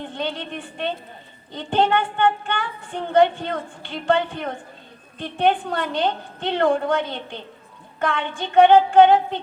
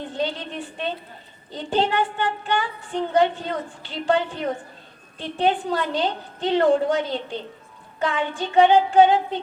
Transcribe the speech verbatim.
भिजलेली दिसते. इथे नसतात का सिंगल फ्यूज, ट्रिपल फ्यूज, तिथेच म्हणे ती लोडवर येते. काळजी करत करत